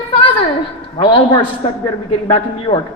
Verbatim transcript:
Father! Well, all of our suspects better be getting back to New York.